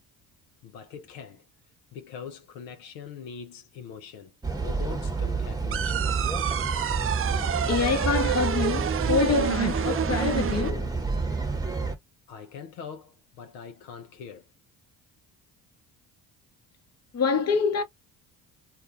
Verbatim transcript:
But it can, because connection needs emotion. Robots don't have emotions. A I can't hug you, hold your hand, or cry with you. I can talk, but I can't care. One thing that